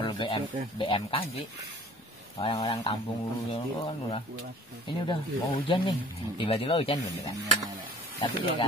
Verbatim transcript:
B M B M K sih. Orang-orang kampung dulu kan udah. Ini udah mau hujan nih. Tiba-tiba hujan beneran. Tapi ya